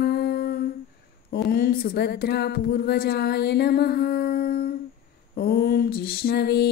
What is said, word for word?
ओम सुभद्रा पूर्वजाय नमः। ओम जिष्णवे